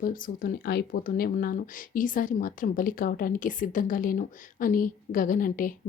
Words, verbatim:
Expose అవుతూనే అయిపోతూనే ఉన్నాను. ఈసారి మాత్రం బలి కావడానికి సిద్ధంగా లేను అని గగన్ అంటే